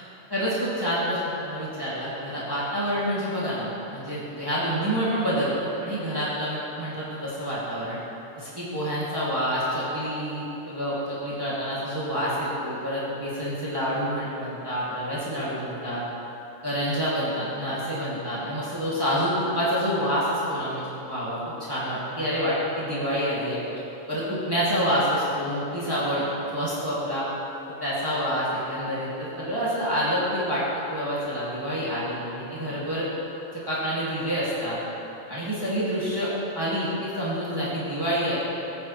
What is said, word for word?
खरंच खूप छान प्रश्न तुम्ही विचारलात. घरा वातावरण म्हणजे बघा ना, म्हणजे ह्या दोन्हीमुळे पण बदलतं. पण हे घरातलं म्हण म्हणतात ना तसं वातावरण. जसं की पोह्यांचा वास, चकली ग चकली तळतानाचा जो वास येतो, परत बेसनचे लाडू म्हण बनतात, रव्याचे लाडू बनतात, करंज्या बनतात, अनारसे बनतात आणि मस्त जो साजूक तुपाचा जो वास असतो ना, म्हणजे वाह! वाह! खूप छान वाटतं, की अरे वाटतं की दिवाळी आली आहे. परत उटण्याचा वास असतो, मोठी साबण जो असतो आपला, तर त्याचा वास एकंदरीत तर सगळं असं आलं की वाटतं की बाबा चला दिवाळी आली आणि ती घरभर चकाकणारे दिवे असतात आणि ही सगळी दृश्य आली की समजून जा की दिवाळी आली.